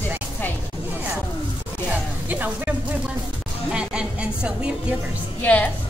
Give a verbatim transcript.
that take yeah. food. Yeah. You know, we're, we're women. Mm-hmm. and, and, and so we're givers. Yes.